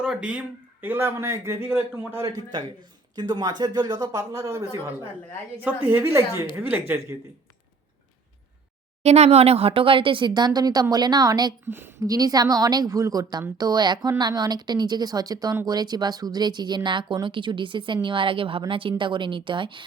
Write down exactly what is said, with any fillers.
ডিম এগুলা মানে গ্রেভিগুলো একটু মোটা হলে ঠিক থাকে, কিন্তু মাছের ঝোল যত পাতলা তত বেশি ভালো লাগে। সত্যি হেভি লাগছে, হেভি লাগছে আজকে খেতে। না আমি অনেক হটকারিতে সিদ্ধান্ত নিতাম বলে না অনেক জিনিসে আমি অনেক ভুল করতাম। তো এখন আমি অনেকটা নিজেকে সচেতন করেছি বা শুধরেছি যে না কোনো কিছু ডিসিশন নেওয়ার আগে ভাবনা চিন্তা করে নিতে হয়।